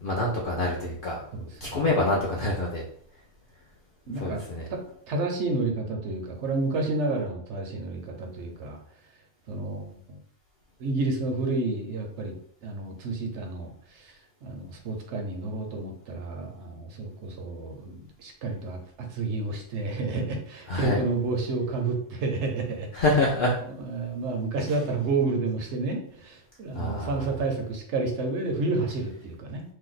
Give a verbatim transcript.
まあなんとかなるというか、着込めばなんとかなるので、そうですね。正しい乗り方というか、これは昔ながらの正しい乗り方というか、そのイギリスの古いやっぱりあのツーシーターのあのスポーツカーに乗ろうと思ったら、あのそれこそしっかりと厚着をして手の帽子をかぶってまあ昔だったらゴーグルでもしてね、あの寒さ対策しっかりした上で冬走るっていうかね。